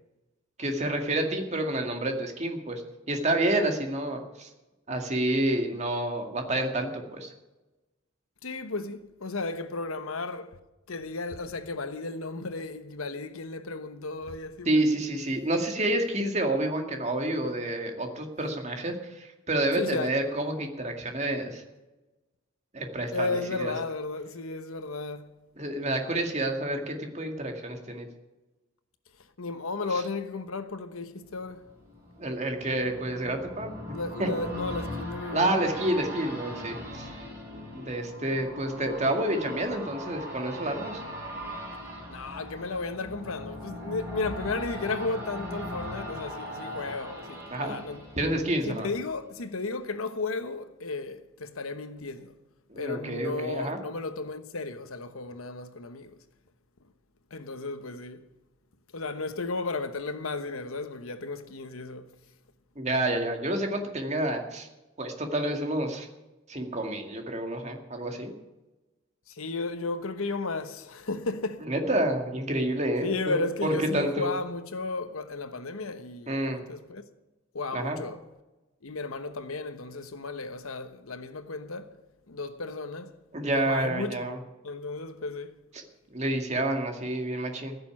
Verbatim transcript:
que se refiere a ti, pero con el nombre de tu skin, pues. Y está bien, así no, así no batallan tanto, pues. Sí, pues sí. O sea, hay que programar que diga, o sea, que valide el nombre y valide quién le preguntó y así. Sí, sí, sí, sí. No sé si hay skins de Obi-Wan Kenobi o de otros personajes, pero debe sí, tener sí. como que interacciones preestablecidas. Es verdad, verdad, sí, es verdad. Me da curiosidad saber qué tipo de interacciones tienes. Ni modo, me lo voy a tener que comprar por lo que dijiste ahora. ¿El, el que pues gratis, pa? La, la, no, la skin. Ah, la skin, la skin, no, sí. De este, pues te, te va muy bien chambeando, entonces con eso largos. No, que me la voy a andar comprando. Pues mira, primero ni siquiera juego tanto el Fortnite, o sea, sí, sí juego. Sí. Ajá. No, ¿tienes skins si o no? Te digo, si te digo que no juego, eh, te estaría mintiendo. Pero okay, no, okay, no me lo tomo en serio, o sea, lo juego nada más con amigos. Entonces, pues sí. O sea, no estoy como para meterle más dinero, ¿sabes? Porque ya tengo skins y eso. Ya, ya, ya. Yo no sé cuánto tenga puesto, tal vez unos cinco mil, yo creo, no sé, algo así. Sí, yo, yo creo que yo más. Neta, increíble, ¿eh? Sí, pero es que yo sí tanto? jugaba mucho en la pandemia y mm. después jugaba Ajá. mucho. Y mi hermano también, entonces súmale, o sea, la misma cuenta, dos personas. Ya, ya. Entonces, pues sí. Le viciaban así, bien machín.